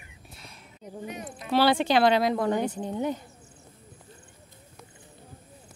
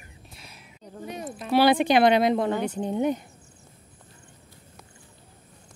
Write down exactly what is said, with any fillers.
मलाई चाहिँ क्यामेराम्यान बनाउँदै छिन् यिनले